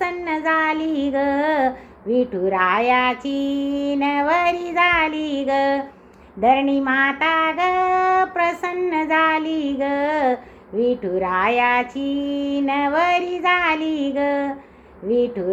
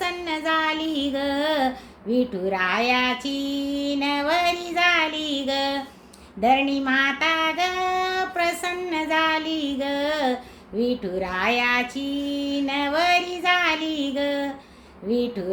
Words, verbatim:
प्रसन्न झाली ग, विठुरायाची नवरी झाली ग. धरणी माता ग प्रसन्न झाली ग, विठुरायाची नवरी झाली ग. विठु